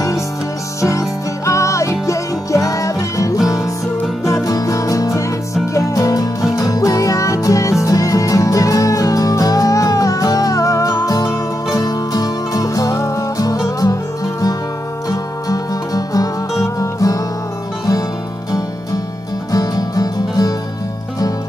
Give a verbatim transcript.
(no speech)